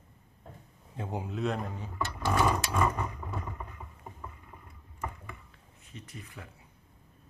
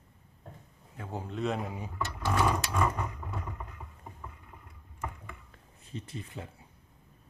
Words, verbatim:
เดี๋ยวผมเลื่อนอันนี้คีย์ G flat